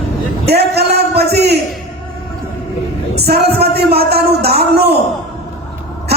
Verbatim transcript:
એક કલાક પછી સરસ્વતી માતાનું ધામનું